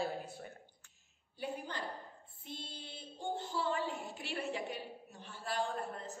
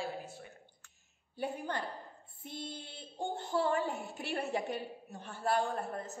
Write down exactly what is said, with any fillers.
de Venezuela. Lesbimar, si un joven les escribe, ya que nos has dado las redes